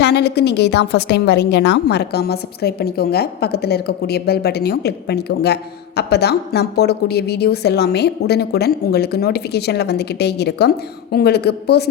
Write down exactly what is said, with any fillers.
சேனலுக்கு நீங்கள் இதான் ஃபஸ்ட் டைம் வரீங்கன்னா மறக்காமல் சப்ஸ்கிரைப் பண்ணிக்கோங்க. பக்கத்தில் இருக்கக்கூடிய பெல் பட்டனையும் கிளிக் பண்ணிக்கோங்க. அப்போ தான் நான் போடக்கூடிய வீடியோஸ் எல்லாமே உடனுக்குடன் உங்களுக்கு நோட்டிஃபிகேஷனில் வந்துக்கிட்டே இருக்கும். உங்களுக்கு பர்சனல்